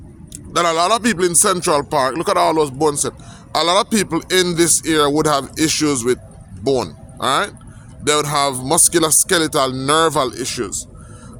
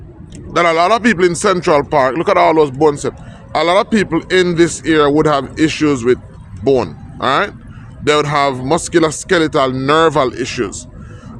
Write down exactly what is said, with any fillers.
that a lot of people in Central Park, look at all those bones. A lot of people in this area would have issues with bone, all right? They would have musculoskeletal nerval issues.